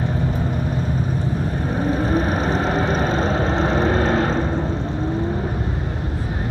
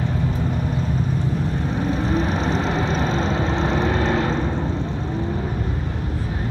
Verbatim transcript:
(no speech)